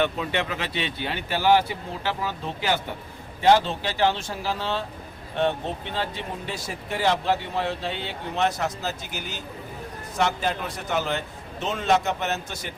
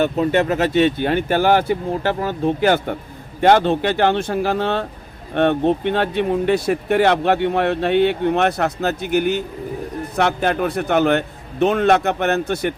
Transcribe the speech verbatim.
कोणत्या प्रकारची ह्याची आणि त्याला असे मोठ्या प्रमाणात धोके असतात। त्या धोक्याच्या अनुषंगानं गोपीनाथजी मुंडे शेतकरी अपघात विमा योजना ही एक विमा शासनाची गेली सात ते आठ वर्ष चालू आहे। दोन लाखापर्यंत शेत